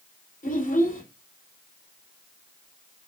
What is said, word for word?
Vivi.